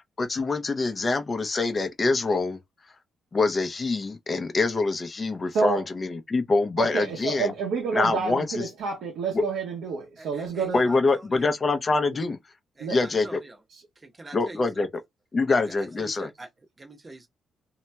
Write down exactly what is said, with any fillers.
But you went to the example to say that Israel was a he, and Israel is a he, referring so, to many people. But okay, again, so if we're going to dive into this topic, let's go ahead and do it. So let's go to Wait, wait, wait, but that's what I'm trying to do. Hey, yeah, Jacob. Can, can I go, go ahead, Jacob. You got it, Jacob. Yes, sir. I, let me tell you,